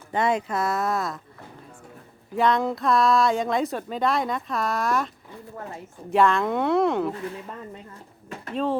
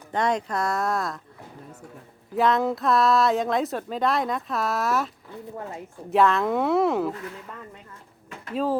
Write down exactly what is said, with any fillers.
ได้ค่ะยังค่ะยังไลฟ์สดไม่ได้นะคะนี่เรียกว่าไลฟ์สดยังลุงอยู่ในบ้านไหมคะอยู่